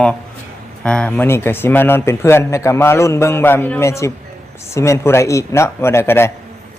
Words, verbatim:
อ่ามื้อนี้ก็สิมานอนเป็นเพื่อนแล้วก็มาลุ้นเบิ่งว่าแม่นสิสิแม่นผู้ใดอีกเนาะว่าได้ก็ได้